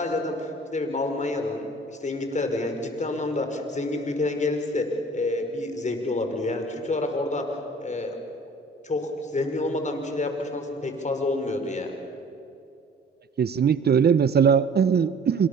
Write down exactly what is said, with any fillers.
sadece adam işte bir Almanya'dan, işte İngiltere'den, yani ciddi anlamda zengin bir ülkeden gelirse e, bir zevkli olabiliyor. Yani Türk olarak orada e, çok zengin olmadan bir şey yapma şansın pek fazla olmuyordu yani. Kesinlikle öyle. Mesela